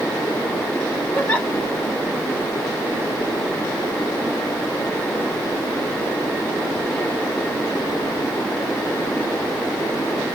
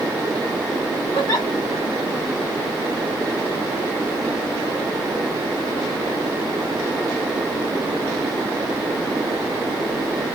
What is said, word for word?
(no speech)